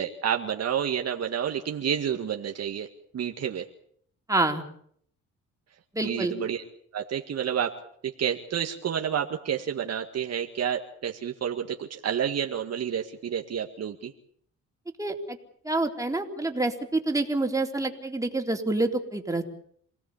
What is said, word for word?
आप बनाओ या ना बनाओ लेकिन ये ज़रूर बनना चाहिए, मीठे में। हाँ, जी, ये बिल्कुल। तो बढ़िया बात है कि मतलब आपने कै तो इसको मतलब आप लोग कैसे बनाते हैं? क्या रेसिपी फ़ॉलो करते हैं? कुछ अलग या नॉर्मल ही रेसिपी रहती है आप लोगों की? देखिए एक क्या होता है ना मतलब रेसिपी तो देखिए मुझे ऐसा लगता है कि देखिए रसगुल्ले तो कई तरह से